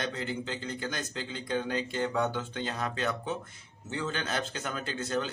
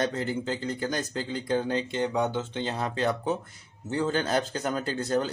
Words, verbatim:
App heading पे click करना है। इस पर क्लिक करने के बाद दोस्तों यहाँ पे आपको व्यू हिडन ऐप्स के सामने टिक डिसेबल